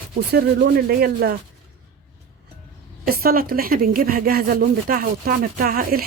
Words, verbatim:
وسر لون اللي هي السلطه اللي احنا بنجيبها جاهزه، اللون بتاعها والطعم بتاعها.